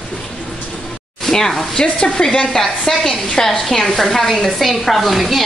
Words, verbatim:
Now, just to prevent that second trash can from having the same problem again,